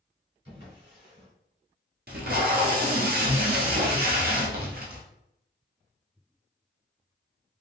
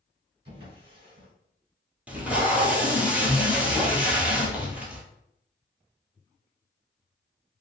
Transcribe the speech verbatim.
(no speech)